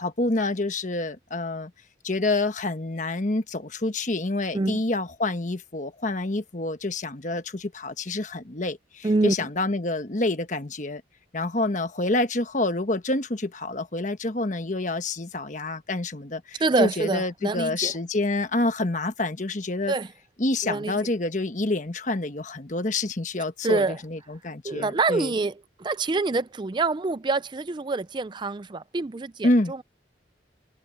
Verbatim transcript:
跑步呢，就是呃，觉得很难走出去，因为第嗯。一要换衣服，换完衣服就想着出去跑，其实很累，就嗯。想到那个累的感觉。然后呢，回来之后，如果真出去跑了，回来之后呢，又要洗澡呀，干什么的，是的是的，就觉得这能理解。个时间，啊，很麻烦，就是觉得对，一想能理解。到这个就一连串的有很多的事情需要做，就是是，那种感那觉，对。那你那其实你的主要目标其实就是为了健康是吧？并不是减嗯。重。